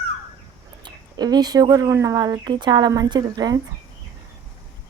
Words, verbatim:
ఇవి షుగర్ ఉన్న వాళ్ళకి చాలా మంచిది ఫ్రెండ్స్.